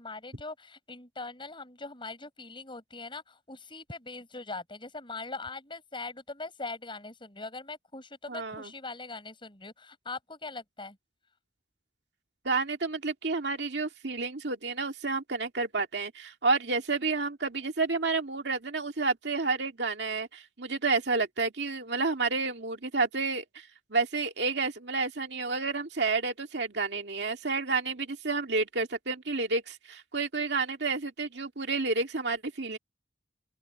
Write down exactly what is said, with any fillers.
हमारे जो इंटरनल हम जो हमारी जो फीलिंग होती है ना उसी पे बेस्ड हो जाते हैं। जैसे मान लो आज मैं सैड हूँ तो मैं सैड गाने सुन रही हूँ, अगर मैं खुश हूँ तो मैं हाँ। खुशी वाले गाने सुन रही हूँ। आपको क्या लगता है? गाने तो मतलब कि हमारी जो फीलिंग्स होती है ना उससे हम कनेक्ट कर पाते हैं। और जैसे भी हम कभी जैसा भी हमारा मूड रहता है ना उस हिसाब से हर एक गाना है। मुझे तो ऐसा लगता है कि मतलब हमारे मूड के हिसाब से वैसे एक ऐसा मतलब ऐसा नहीं होगा अगर हम सैड है तो सैड गाने नहीं है, सैड गाने भी जिससे हम रिलेट कर सकते हैं उनकी लिरिक्स। कोई कोई गाने तो ऐसे थे जो पूरे लिरिक्स हमारी फीलिंग